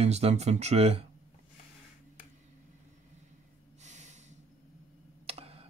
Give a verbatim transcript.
infantry.